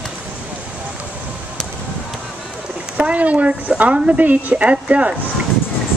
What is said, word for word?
Fireworks on the beach at dusk.